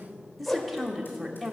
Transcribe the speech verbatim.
This accounted for everything.